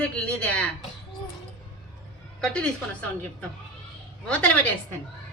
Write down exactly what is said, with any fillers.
నీదే కట్టి తీసుకొని వస్తామని చెప్తాం, ఓతలు పెట్టేస్తాను.